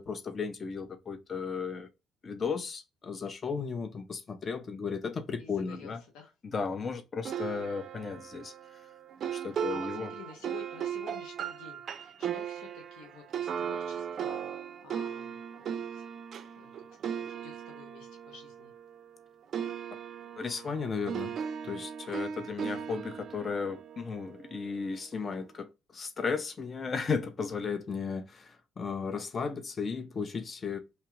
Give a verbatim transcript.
просто в ленте увидел какой-то видос, зашел в него, там посмотрел, так говорит: "Это И прикольно", да. загорелся, да? Да, он может просто понять здесь, что это А вот его. смотри, на сегодня на сегодняшний день, что все-таки вот из творчества, а, ну, как сказать, идет с тобой вместе по жизни? Рисование, наверное. То есть, э, это для меня хобби, которое, ну, и снимает как стресс с меня. Это позволяет мне, э, расслабиться и получить, э